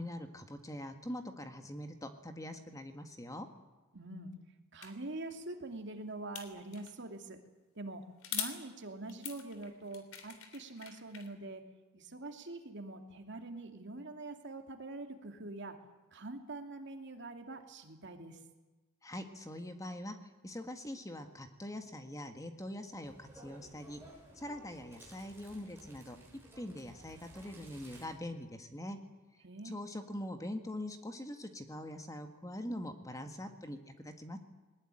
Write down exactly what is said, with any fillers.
になるかぼちゃやトマトから始めると食べやすくなりますよ。うん、カレーやスープに入れるのはやりやすそうです。でも、毎日同じ料理だと飽きてしまいそうなので、忙しい日でも手軽にいろいろな野菜を食べられる工夫や簡単なメニューがあれば知りたいです。はい、そういう場合は、忙しい日はカット野菜や冷凍野菜を活用したり、サラダや野菜入りオムレツなど一品で野菜が取れるメニューが便利ですね。へ朝え。食もお弁当に少しずつ違う野菜を加えるのもバランスアップに役立ちます。